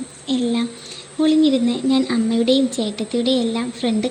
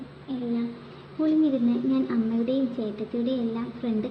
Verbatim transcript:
എല്ലാം ഒളിഞ്ഞിരുന്ന് ഞാൻ അമ്മയുടെയും ചേട്ടത്തിയുടെയും എല്ലാം ഫ്രണ്ട്